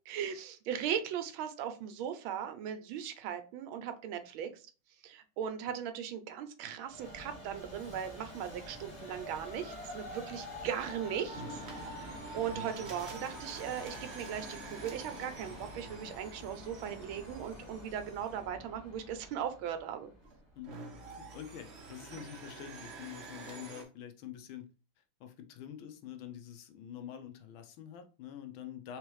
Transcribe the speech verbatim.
Reglos fast aufm Sofa mit Süßigkeiten und habe genetflixt und hatte natürlich 'n ganz krassen Cut dann drin, weil mach mal sechs Stunden lang gar nichts, ne, wirklich gar nichts. Und heute Morgen dachte ich, äh, ich gebe mir gleich die Kugel. Ich habe gar keinen Bock. Ich will mich eigentlich nur aufs Sofa hinlegen und und wieder genau da weitermachen, wo ich gestern aufgehört habe. Mhm. Okay, das ist natürlich verständlich, ne, dass man dann da vielleicht so 'n bisschen drauf getrimmt ist, ne, dann dieses normal unterlassen hat, ne, und dann da